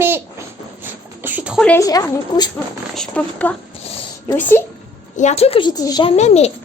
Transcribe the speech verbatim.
Mais je suis trop légère, du coup je peux, je peux pas. Et aussi, il y a un truc que je dis jamais, mais